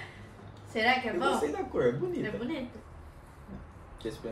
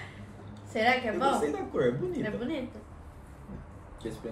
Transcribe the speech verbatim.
Será que é eu bom? Eu gostei da cor, é bonita. É bonita?